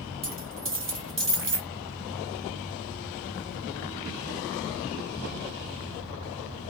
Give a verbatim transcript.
(no speech)